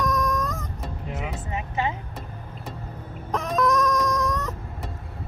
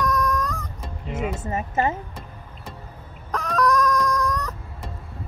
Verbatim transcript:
Ja. Is het een necktie?